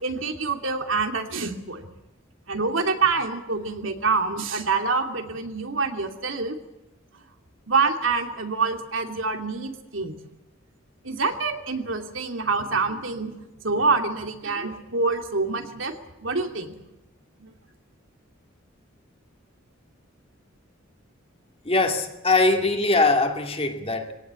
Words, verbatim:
intuitive and respectful. And over the time, cooking becomes a dialogue between you and yourself, one and evolves as your needs change. Isn't it interesting how something so ordinary can hold so much depth? What do you think? Yes, I really uh, appreciate that.